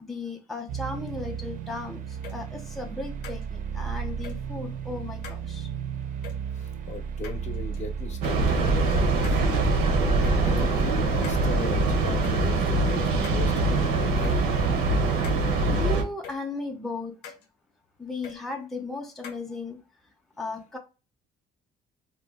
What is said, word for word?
The uh, charming little towns uh, is uh, breathtaking, and the food, oh my gosh. Oh, don't even get me started. I can eat pasta and gelato most most of the time. You and me both. We had the most amazing uh,